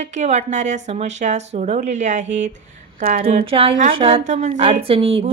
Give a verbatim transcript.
शक्य वाटणाऱ्या समस्या सोडवलेल्या आहेत. कारण तुमच्या आयुष्यात म्हणजे अडचणी